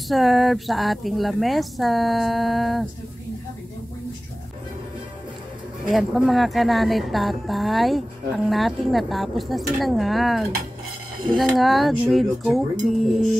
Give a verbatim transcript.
serve sa ating lamesa. Ayan po mga kananay tatay, ang nating natapos na sinangag. Sinangag with coffee.